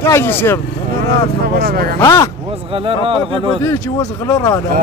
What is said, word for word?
كاجي سيب ها وزغلرا الغلوط وزغلرا